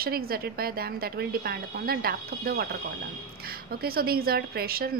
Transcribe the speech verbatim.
exerted by them, that will depend upon the depth of the water column. Okay, so they exert pressure